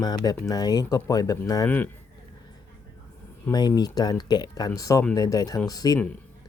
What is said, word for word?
มาแบบไหนก็ปล่อยแบบนั้นไม่มีการแกะการซ่อมใดๆทั้งสิ้น